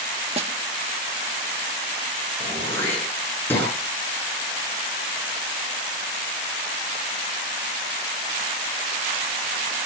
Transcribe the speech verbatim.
(no speech)